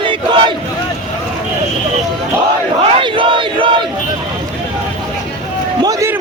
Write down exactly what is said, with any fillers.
মোদির